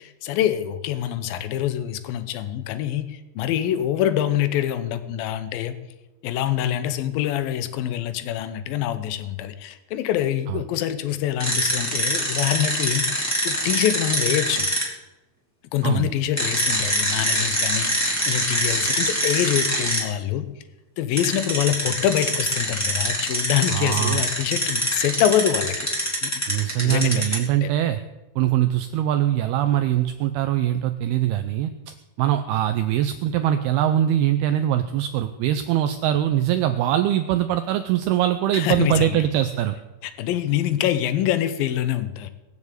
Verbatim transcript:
సరే ఓకే. మనం సాటర్‌డే రోజు వేసుకొనొచ్చాము. కానీ మరీ ఓవర్ డామినేటెడ్‌గా ఉండకుండా అంటే ఎలా ఉండాలి అంటే సింపుల్‌గా వేసుకొని వెళ్ళొచ్చు కదా! అన్నట్టుగా నా ఉద్దేశ్యం ఉంటది. కానీ ఇక్కడ అవును. ఒక్కోసారి చూస్తే ఎలా అనిపిస్తదంటే ఉదాహరణకి టీ షర్ట్ మనం వేయొచ్చు. కొంతమంది అవును. టీ షర్ట్ వేస్తుంటారు. మేనేజర్స్ కానీ, కొంచెం టీఎల్స్ కొంచెం ఏజ్ ఎక్కువ ఉన్నవాళ్ళు. అయితే వేసినప్పుడు వాళ్ళ పొట్ట బయటకొస్తుంటది కదా! చూడ్డానికి అసలు ఆ! టీ షర్ట్ సెట్ అవ్వదు వాళ్ళకి. నిజంగా నిజంగానండి. చెప్పాలంటే. ఏంటంటే కొన్ని కొన్ని దుస్తులు వాళ్ళు ఎలా మరి ఎంచుకుంటారో ఏంటో తెలీదు గానీ, మనం ఆహ్, అది వేసుకుంటే మనకెలా ఉంది ఏంటి అనేది వాళ్ళు చూసుకోరు. వేసుకొని వస్తారు. నిజంగా వాళ్ళు ఇబ్బంది పడతారు. చూసిన వాళ్ళు కూడా ఇబ్బంది నిజంగా. పడేటట్టు చేస్తారు. అంటే నేనింకా యంగ్ అనే ఫీల్‌లోనే ఉంటా.